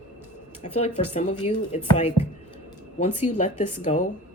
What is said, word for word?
I feel like for some of you, it's like once you let this go,